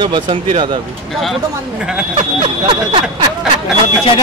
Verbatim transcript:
बसंती राधा भी